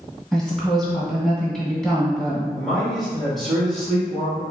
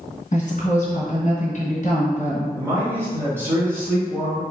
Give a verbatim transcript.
I suppose, Papa, nothing can be done but... Am I an absurdist, sleepwalker?